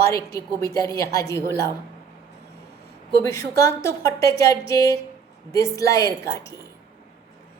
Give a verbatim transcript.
আর একটি কবিতা নিয়ে হাজির হলাম। কবি সুকান্ত ভট্টাচার্যের দেশলাইয়ের কাঠি।